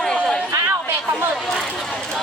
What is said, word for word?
เฉยๆข้าวเบรกปลาหมึก